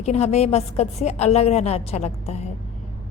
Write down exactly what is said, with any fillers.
लेकिन हमें मस्कत से अलग रहना अच्छा लगता है।